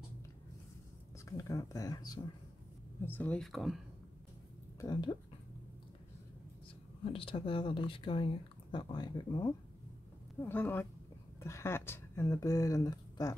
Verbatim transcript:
It's going to go up there, so there's the leaf gone. Burned it. So I just have the other leaf going that way a bit more. I don't like the hat and the bird and the, that